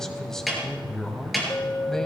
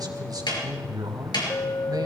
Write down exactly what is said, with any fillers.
to the side of your arm.